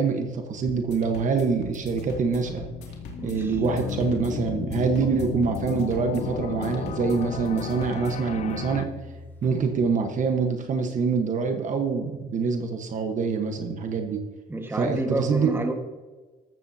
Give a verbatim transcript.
التفاصيل دي كلها، وهل الشركات الناشئه لواحد شاب مثلا هل دي بيكون معفيه من الضرائب لفتره معينه زي مثلا المصانع؟ انا اسمع ان المصانع ممكن تبقى معفيه لمده خمس سنين من الضرائب او بنسبه تصاعديه مثلا الحاجات دي. مش عندي برضه معلومه